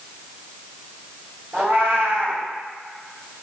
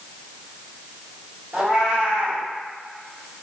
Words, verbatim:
(no speech)